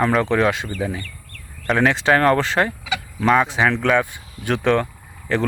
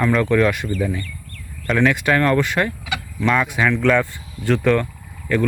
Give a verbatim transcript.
আমরাও করি, অসুবিধা নেই। তাহলে নেক্সট টাইমে অবশ্যই মাস্ক, হ্যান্ড গ্লাভস, জুতো